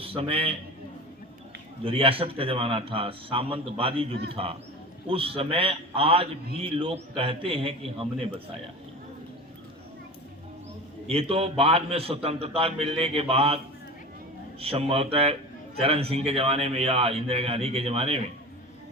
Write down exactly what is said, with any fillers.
उस समय जो रियासत का ज़माना था, सामंतवादी युग था, उस समय आज भी लोग कहते हैं कि हमने बसाया। ये तो बाद में स्वतंत्रता मिलने के बाद संभवतः चरण सिंह के ज़माने में या इंदिरा गांधी के ज़माने में